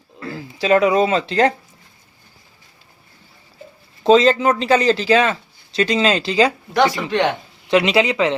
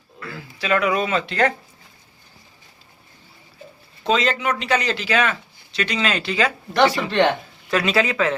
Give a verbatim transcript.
चलो हटो, रो मत, ठीक है। कोई एक नोट निकालिए, ठीक है। चीटिंग नहीं, ठीक है। दस रुपया चल निकालिए पहले।